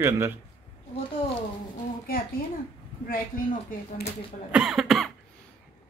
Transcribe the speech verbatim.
अंदर वो तो वो क्या आती है ना ड्राई क्लीन होके तो अंदर पेपर लगा